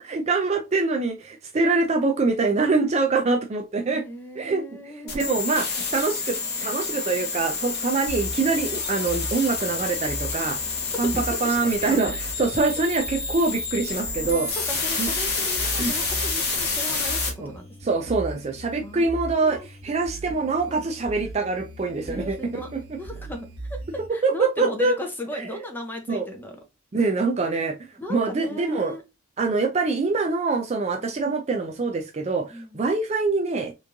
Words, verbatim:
頑張ってんのに、捨てられた僕みたいになるんちゃうかなと思って。へえ。でも、まあ、楽しく楽しくというか、とたまにいきなり、あの、音楽流れたりとか、パンパカパーンみたいな、そう、最初には結構びっくりしますけど、なんかそのしゃべくりモードを減らさないとそれはないってことなんですね。そう、そうなんですよ。しゃべっくりモードを減らしても、なおかつ喋りたがるっぽいんですよね。ななんか、なんてモデルかすごい、どんな名前ついてそんだろう。ね、なんかね、なんまあ、かででも、ね。あの、やっぱり今の、その、私が持ってるのもそうですけど、うん。Wi-Fi にね